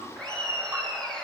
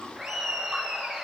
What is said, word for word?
(no speech)